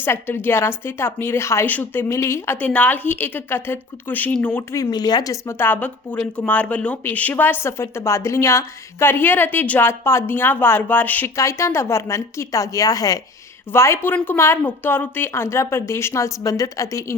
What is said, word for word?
Sector ਗਿਆਰਾਂ ਸਥਿਤ ਆਪਣੀ ਰਿਹਾਇਸ਼ ਉੱਤੇ ਮਿਲੀ ਅਤੇ ਨਾਲ ਹੀ ਇੱਕ ਕਥਿਤ ਖੁਦਕੁਸ਼ੀ ਨੋਟ ਵੀ ਮਿਲਿਆ, ਜਿਸ ਮੁਤਾਬਕ ਪੂਰਨ ਕੁਮਾਰ ਵੱਲੋਂ ਪੇਸ਼ੇਵਾਰ ਸਫ਼ਰ ਤਬਾਦਲੀਆਂ, ਕਰੀਅਰ ਅਤੇ ਜਾਤ-ਪਾਤ ਦੀਆਂ ਵਾਰ-ਵਾਰ ਸ਼ਿਕਾਇਤਾਂ ਦਾ ਵਰਣਨ ਕੀਤਾ ਗਿਆ ਹੈ। ਵਾਈ ਪੂਰਨ ਕੁਮਾਰ ਮੁੱਖ ਤੌਰ ਉੱਤੇ ਆਂਧਰਾ ਪ੍ਰਦੇਸ਼ ਨਾਲ ਸੰਬੰਧਿਤ ਅਤੇ